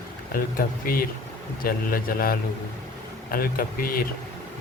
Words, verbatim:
अल कफ़ीर जल्ल जलालुहु, अल कफ़ीर